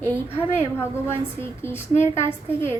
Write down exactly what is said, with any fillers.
এইভাবে ভগবান শ্রীকৃষ্ণের কাছ থেকে